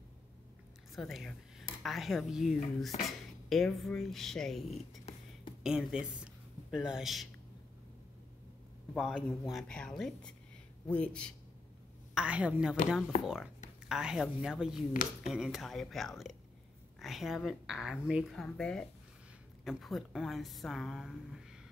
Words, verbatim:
So there, I have used every shade in this blush volume one palette, which I have never done before. I have never used an entire palette. I haven't. I may come back and put on some